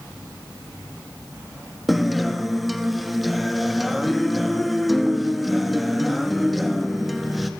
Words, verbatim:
(no speech)